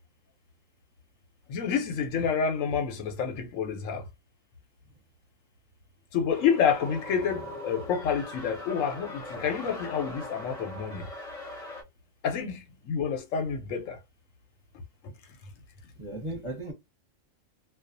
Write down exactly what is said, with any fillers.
You know, this is a general normal misunderstanding people always have. So, but if they are communicated uh, properly to you that, oh, I'm not eating, can you help me out with this amount of money? I think you understand me better. Yeah, I think I think